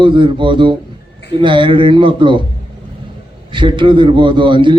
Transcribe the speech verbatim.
ಇರ್ಬೋದು, ಇನ್ನು ಎರಡು ಹೆಣ್ಮಕ್ಳು ಶೆಟ್ರದಿರ್ಬೋದು, ಅಂಜಲಿ